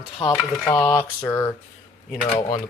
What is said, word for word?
top of the box or, you know, on the